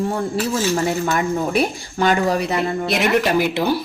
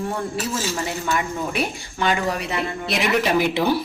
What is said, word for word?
ನೀವು ನಿಮ್ಮ ಮನೇಲಿ ಮಾಡಿ ನೋಡಿ. ಮಾಡುವ ವಿಧಾನ ನೋಡಿ. ಎರಡು ಟೊಮೆಟೊ,